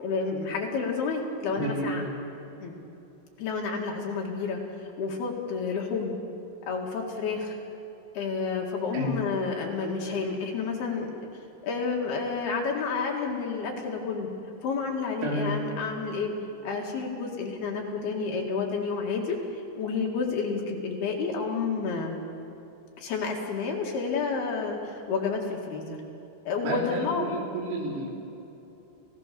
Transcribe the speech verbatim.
م حاجات العزومات، لو أنا مثلًا ع إمم. لو أنا عاملة عزومة كبيرة وفاض لحوم أو فاض فراخ، آآ فباقوم أيوه. م مش هي إحنا مثلًا آآ آآ عددنا أقل من الأكل ده كله، فاقوم عاملة عليه تمام. أعم أعمل إيه، أشيل الجزء اللي إحنا هناكله تاني اللي هو تاني يوم عادي، والجزء الك الباقي أقوم ش مقسّماه وشايلاه وجبات في الفريزر، آآ لا، يعني وأطلّعه كل كل ال